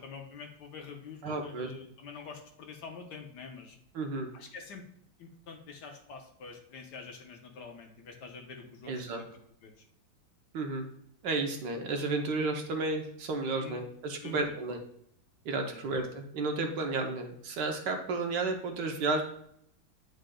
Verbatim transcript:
também obviamente vou ver reviews, mas Ah, não pois. de, também não gosto de desperdiçar o meu tempo, né? Mas Uhum. acho que é sempre importante deixar espaço para experienciar as cenas naturalmente, em vez de estás a ver o que os outros estão a Exato. ver para tu veres. Uhum. É isso, né? As aventuras acho que também são melhores, né? A Uhum. descoberta, né? Ir à descoberta e não ter planeado, né? Se, se calhar planeado é para outras viagens